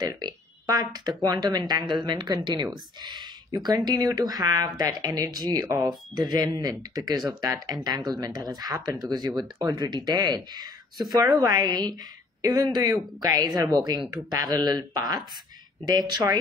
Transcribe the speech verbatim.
their way. But the quantum entanglement continues. You continue to have that energy of the remnant because of that entanglement that has happened, because you were already there. So for a while, even though you guys are walking two parallel paths, their choice